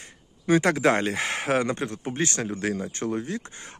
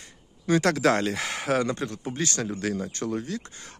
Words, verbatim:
Ну і так далі. Наприклад, публічна людина, чоловік,